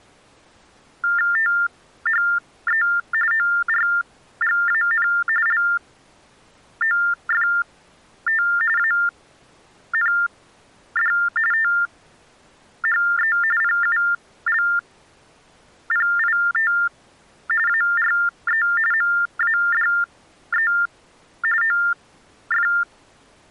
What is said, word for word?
(no speech)